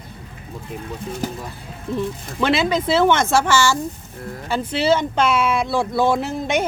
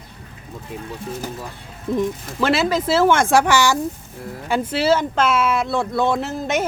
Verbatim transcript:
บ่เต็มบ่ซื้อมึงบ่เมื่อนั้นไปซื้อหัวสะพานอันซื้ออันปลาโหลดโลนึงได้